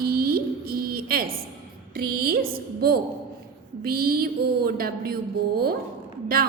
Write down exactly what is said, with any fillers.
E E S trees, bow. B O W bow, down.